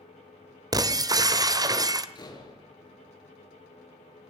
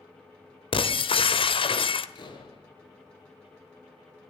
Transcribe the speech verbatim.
(no speech)